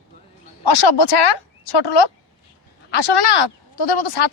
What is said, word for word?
অসভ্য ছেড়া ছোট লোক। আসলে না তোদের মতো ছাত্র